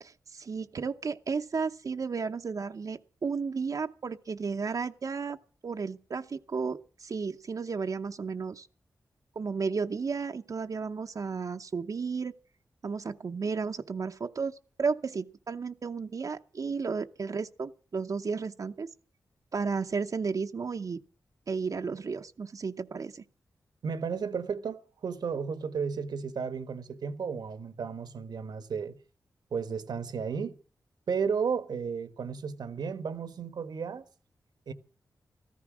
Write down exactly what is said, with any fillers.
Sí, creo que esa sí deberíamos de darle un día porque llegar allá por el tráfico, sí, sí nos llevaría más o menos como medio día y todavía vamos a subir, vamos a comer, vamos a tomar fotos. Creo que sí, totalmente un día y lo- el resto, los dos días restantes, para hacer senderismo y, e ir a los ríos. No sé si te parece. Me parece perfecto. Justo, justo te voy a decir que si estaba bien con ese tiempo o aumentábamos un día más de, pues, de estancia ahí. Pero eh, con eso están bien. Vamos cinco días.